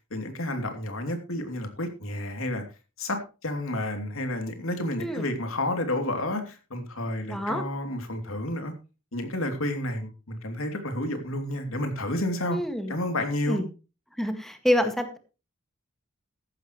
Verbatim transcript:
từ những cái hành động nhỏ nhất, ví dụ như là quét nhà hay là xách chăn mền, hay là những nói chung là những cái Ừm. việc mà khó để đổ vỡ á, đồng thời là cho Đó. một phần thưởng nữa. Những cái lời khuyên này mình cảm thấy rất là hữu dụng luôn nha, để mình thử xem sao. Ừm. Cảm ơn bạn nhiều. Ừm. Hy vọng sắp